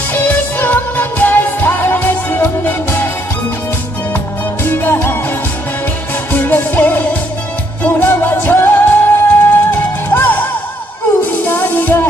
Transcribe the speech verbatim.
쉴 수 없는 날 살 수 없는 날 우리가 그것에 돌아와줘. 우리 나이가